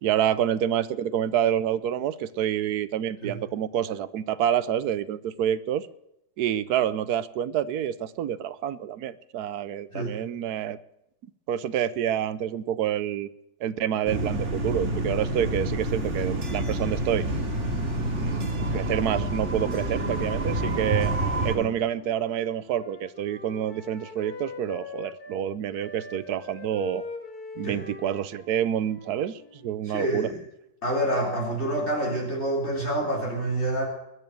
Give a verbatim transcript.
Y ahora con el tema este que te comentaba de los autónomos, que estoy también pillando como cosas a punta pala, ¿sabes? De diferentes proyectos. Y claro, no te das cuenta, tío, y estás todo el día trabajando también. O sea, que también... Eh, por eso te decía antes un poco el, el tema del plan de futuro. Porque ahora estoy, que sí que es cierto que la empresa donde estoy, crecer más no puedo crecer prácticamente. Sí que económicamente ahora me ha ido mejor porque estoy con diferentes proyectos, pero joder, luego me veo que estoy trabajando veinticuatro siete, ¿sabes? Es una sí. locura. A ver, a, a futuro, claro, yo tengo pensado para hacerme llegar